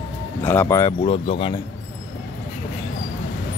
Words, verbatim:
ধারাপাড়ায় বুড়োর দোকানে।